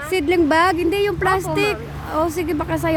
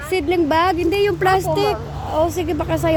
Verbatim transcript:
Seedling bag, hindi yung plastic. Oh, sige baka sa'yo.